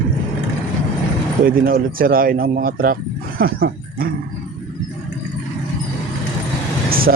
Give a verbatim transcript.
Pwede na ulit sirain ang mga truck.